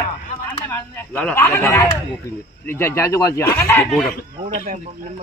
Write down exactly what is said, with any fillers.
Lala, jalan juga sih. Bodoh.